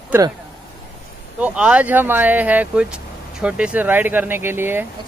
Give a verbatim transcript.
तो आज हम आए हैं कुछ छोटी सी राइड करने के लिए